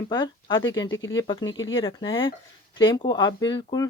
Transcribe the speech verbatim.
पर आधे घंटे के लिए पकने के लिए रखना है। फ्लेम को आप बिल्कुल